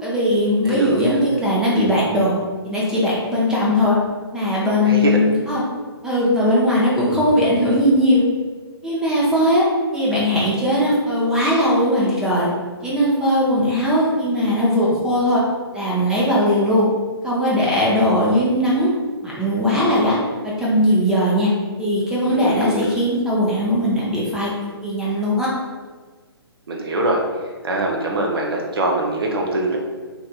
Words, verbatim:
Bởi vì ví dụ Hiểu. giống như là nó bị bạc đồ thì nó chỉ bạc bên trong thôi, mà bên Vậy á? ờ, ừ, và bên ngoài nó cũng không có bị ảnh hưởng gì nhiều. Khi mà phơi á, thì bạn hạn chế nó phơi quá lâu ở ngoài trời, chỉ nên phơi quần áo á khi mà nó vừa khô thôi là mình lấy vào liền luôn, không có để đồ ở dưới nắng mạnh quá là gắt ở trong nhiều giờ nha, thì cái vấn đề đó sẽ khiến cho quần áo của mình đã bị phai cực kỳ nhanh luôn á. Mình hiểu rồi. À, mình cảm ơn bạn đã cho mình những cái thông tin rất